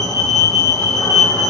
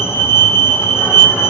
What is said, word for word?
(no speech)